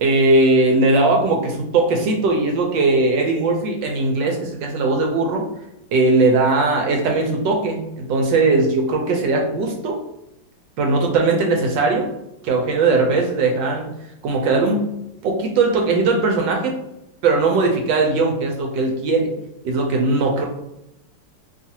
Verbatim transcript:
eh, le daba como que su toquecito y es lo que Eddie Murphy en inglés, que es el que hace la voz de burro, eh, le da él también su toque. Entonces yo creo que sería justo, pero no totalmente necesario, que a Eugenio Derbez le dejaran como que darle un poquito el toquecito al personaje, pero no modificar el guión, que es lo que él quiere, es lo que no creo.